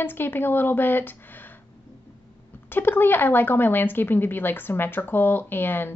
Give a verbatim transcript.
landscaping a little bit. Typically, I like all my landscaping to be like symmetrical and